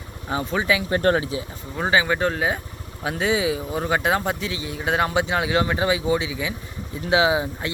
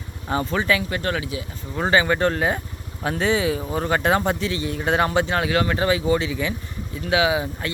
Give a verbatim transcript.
Full tank petrol அடித்தேன். Full tank பெட்ரோலில் வந்து ஒரு கட்டை தான் பத்திரிக்கை, கிட்டத்தட்ட ஐம்பத்தி நாலு கிலோமீட்டர் பைக் ஓடி இருக்கேன். இந்த